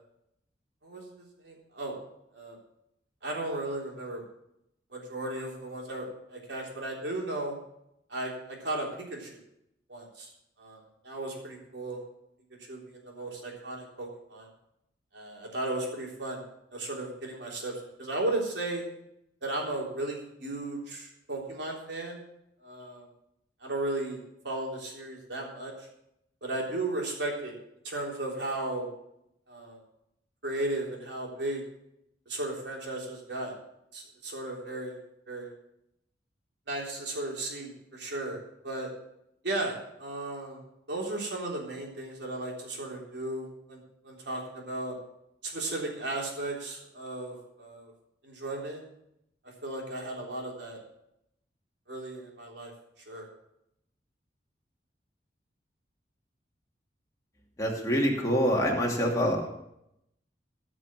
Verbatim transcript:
what was this name? Oh, uh, I don't really remember majority of the ones I, I catch, but I do know I, I caught a Pikachu once. Um, that was pretty cool. Pikachu being the most iconic Pokemon. Uh, I thought it was pretty fun, you know, sort of getting myself because I wouldn't say that I'm a really huge Pokemon fan. Um, I don't really follow the series that much, but I do respect it in terms of how um, creative and how big the sort of franchise has got. It's, it's sort of very, very nice to sort of see for sure. But yeah, um, those are some of the main things that I like to sort of do when, when talking about specific aspects of, of enjoyment. I feel like I had a lot of that earlier in my life, for sure. That's really cool. I myself uh,